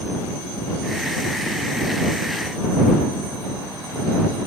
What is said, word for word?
(no speech)